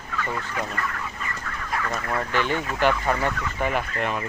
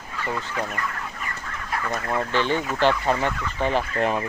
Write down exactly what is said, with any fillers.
সবুজ কালো এরকম ডেলি গোটা ফার্মের চেষ্টায় লাগতে হয় আমাদের।